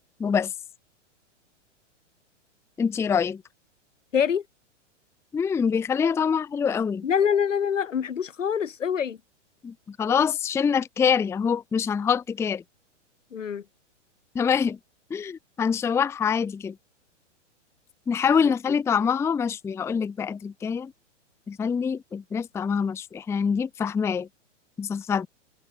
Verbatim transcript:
وبس. انت ايه رايك؟ كاري. امم بيخليها طعمها حلو قوي. لا لا لا لا لا لا، ما بحبوش خالص، اوعي. خلاص شلنا الكاري اهو، مش هنحط كاري. امم تمام. هنشوحها عادي كده. نحاول نخلي طعمها مشوي. هقول لك بقى تركايه. نخلي الفراخ طعمها مشوي. احنا هنجيب فحمايه نسخنها.